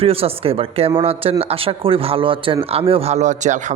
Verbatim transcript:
প্রিয় সাবস্ক্রাইবার কেমন আছেন? আশা করি ভালো আছেন। আমিও ভালো আছি আলহামদুলিল্লাহ।